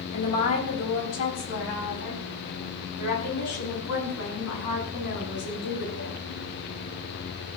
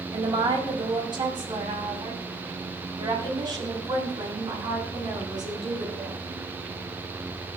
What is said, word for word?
In the mind of the Lord Chancellor, however, the recognition of Gwynplaine in my hard Pinot was indubitable.